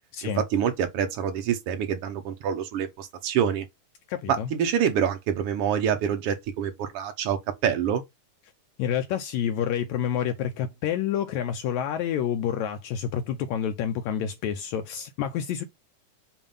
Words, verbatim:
Sì, Infatti molti apprezzano dei sistemi che danno controllo sulle impostazioni. Ma ti capito. piacerebbero anche promemoria per oggetti come borraccia o cappello? In realtà sì, vorrei promemoria per cappello, crema solare o borraccia, soprattutto quando il tempo cambia spesso. Ma questi